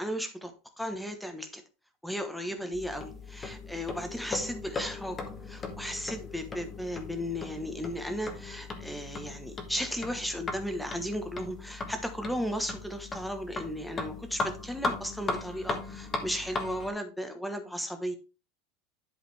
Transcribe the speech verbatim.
أنا مش متوقعة إن هي تعمل كده، وهي قريبة ليّا أوي. آآ وبعدين حسّيت بالإحراج، وحسّيت ب ب ب بإن يعني إن أنا آآ يعني شكلي وِحِش قدّام اللي قاعدين كلّهم، حتى كلّهم بصّوا كده واستغربوا لإني أنا ما كنتش باتكلّم أصلًا بطريقة مش حلوة ولا ب ولا بعصبية.